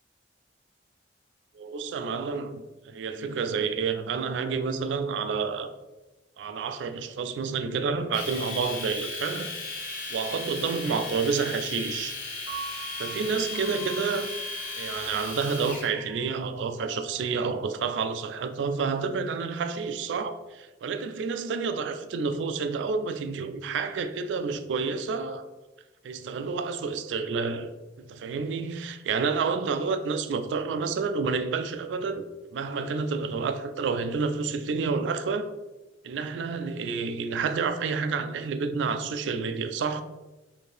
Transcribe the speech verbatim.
بص يا معلم، هي الفكرة زي إيه؟ أنا هاجي مثلا على على عشرة أشخاص مثلا كده قاعدين مع بعض دايما حلو، وهحط قدامهم على الترابيزة حشيش. ففي ناس كده كده يعني عندها دوافع دينية أو دوافع شخصية أو بتخاف على صحتها فهتبعد عن الحشيش، صح؟ ولكن في ناس تانية ضعيفة النفوس، أنت أول ما تديهم حاجة كده مش كويسة هيستغلوها أسوأ استغلال. أنت فاهمني؟ يعني أنا وأنت أهوت ناس محترمة مثلا وما نقبلش أبدا مهما كانت الإغراءات، حتى لو هيدونا فلوس الدنيا والآخرة، إن إحنا ن- إن حد يعرف أي حاجة عن أهل بيتنا على السوشيال ميديا، صح؟